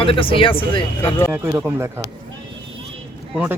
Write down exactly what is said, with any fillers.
আমাদের কাছে ইয়ে আছে যে একই রকম লেখা কোনটা